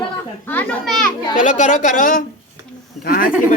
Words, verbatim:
चलो करो करो।